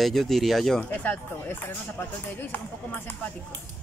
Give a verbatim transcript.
ellos, diría yo. Exacto, estar en los zapatos de ellos y ser un poco más empáticos.